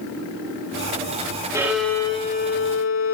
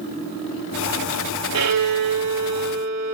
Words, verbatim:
(no speech)